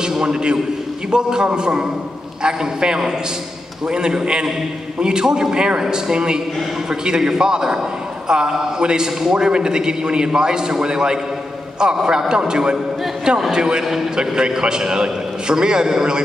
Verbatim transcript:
you wanted to do. You both come from acting families who are in the group. And when you told your parents, namely for Keith or your father, uh, were they supportive and did they give you any advice, or were they like, oh crap, don't do it, don't do it? It's a great question. I like that. For me, I didn't really